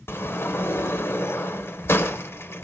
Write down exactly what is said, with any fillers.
(no speech)